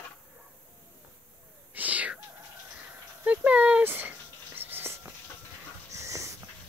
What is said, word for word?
Look, Mass.